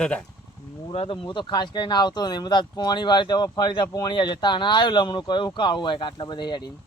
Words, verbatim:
મુરા તો હું તો ખાસ કરીને આવતો નહીં. હું તો પાણી વાળી તો ફરી પોણી આવે તાણા આવ્યો લમણું કયું કાવું હોય આટલા બધા હેડી